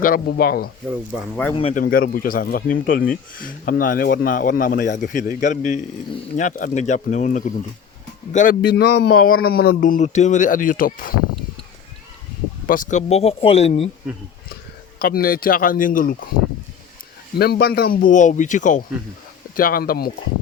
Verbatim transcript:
garab bu baax la. garab bu baax la waaye mu mel tamit garab bu cosaan ndax ni mu toll nii. xam naa ne war naa war naa mën a yàgg fii de garab bi ñaata at nga jàpp ne mën na ko dund. garab bi normalement war na mën a dund téeméeri at yu topp parce que boo ko xoolee nii. xam ne caaxaan yëngalu ko même bantam bu wow bi ci kaw. caaxaan damm ko.